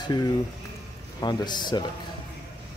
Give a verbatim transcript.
to Honda Civic.